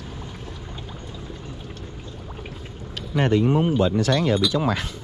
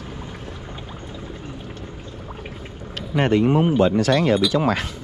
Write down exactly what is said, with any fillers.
Nay tiện muốn bệnh sáng giờ bị chóng mặt.